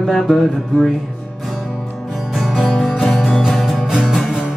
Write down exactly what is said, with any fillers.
Remember to breathe.